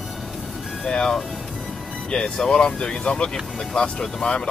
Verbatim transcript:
Now, yeah, so what I'm doing is I'm looking from the cluster at the moment.